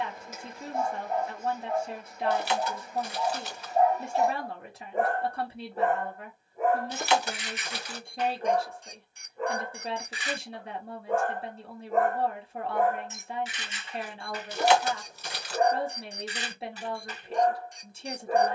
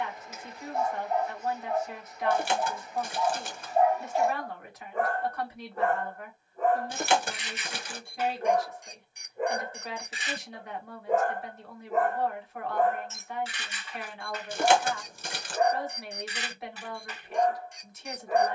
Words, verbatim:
steps as he threw himself at one dexterous dive into his former state, Mister Brownlow returned, accompanied by Oliver, whom Mister Grimleys received very graciously, and if the gratification of that moment had been the only reward for all her anxiety and care in Oliver's behalf, Rose Maylie would have been well repaid, and tears of delight